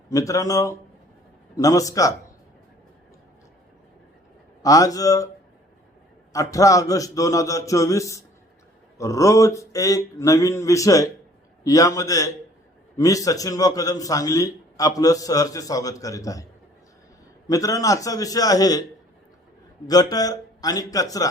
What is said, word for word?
मित्रांनो नमस्कार। आज अठरा ऑगस्ट दोन हजार चोवीस रोज एक नवीन विषय यामध्ये मी सचिनभाऊ कदम सांगली आपलं सहर्ष स्वागत करीत आहे। मित्रांनो आजचा विषय आहे गटर आणि कचरा